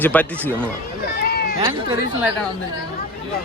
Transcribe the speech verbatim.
പറ്റിച്ചു നമ്മൾ. ഞാൻ ട്രഡീഷണൽ ആയിട്ടാണ് വന്നിരിക്കുന്നത്.